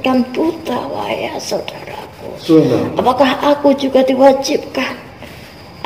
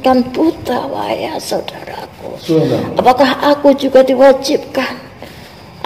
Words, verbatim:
Kan buta wahai saudaraku. Sudah. Apakah aku juga diwajibkan